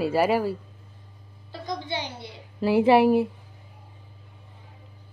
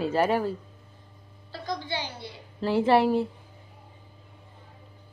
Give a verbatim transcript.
नहीं जा रहा भाई। तो कब जाएंगे? नहीं जाएंगे।